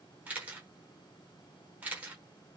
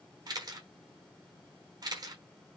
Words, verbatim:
(no speech)